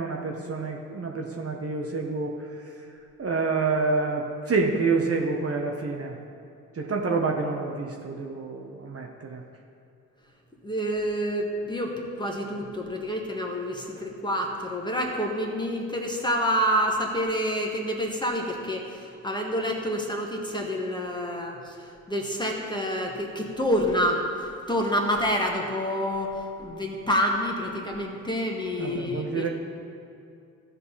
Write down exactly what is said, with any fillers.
una persona, una persona che io seguo, uh, sì, che io seguo poi alla fine. C'è tanta roba che non ho visto, devo ammettere. Eh, io quasi tutto, praticamente ne avevo visti tre quattro, però ecco, mi, mi interessava sapere che ne pensavi, perché avendo letto questa notizia del, del set che, che torna, torna a Matera dopo vent'anni praticamente, mi...